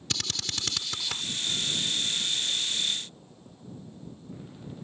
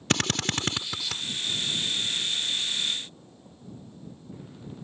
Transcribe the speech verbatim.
(no speech)